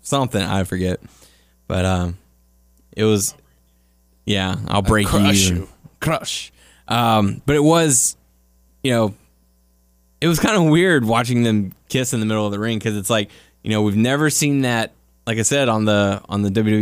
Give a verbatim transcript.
something, I forget. But um, it was, yeah, I'll break I'll crush you. you. Crush. Um, but it was, you know, it was kind of weird watching them kiss in the middle of the ring because it's like, you know, we've never seen that, like I said, on the on the W W E